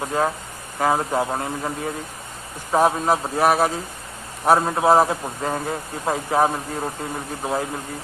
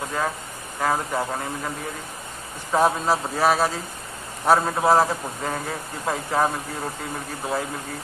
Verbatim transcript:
ਵਧੀਆ ਟਾਈਮ ਤੇ ਚਾਹ ਪਾਣੀ ਮਿਲ ਜਾਂਦੀ ਹੈ ਜੀ। ਸਟਾਫ ਇੰਨਾ ਵਧੀਆ ਹੈਗਾ ਜੀ, ਹਰ ਮਿੰਟ ਬਾਅਦ ਆ ਕੇ ਪੁੱਛਦੇ ਹੈਗੇ ਕਿ ਭਾਈ ਚਾਹ ਮਿਲ ਗਈ, ਰੋਟੀ ਮਿਲ ਗਈ, ਦਵਾਈ ਮਿਲ ਗਈ।